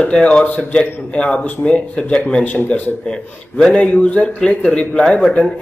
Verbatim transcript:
और सब्जेक्ट आप उसमें सब्जेक्ट मेंशन कर सकते हैं। When a user click reply button